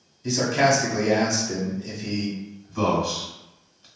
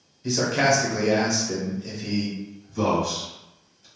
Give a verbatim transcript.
He sarcastically asked him if he votes.